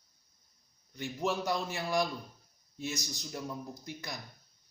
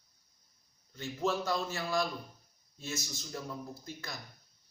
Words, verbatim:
Ribuan tahun yang lalu, Yesus sudah membuktikan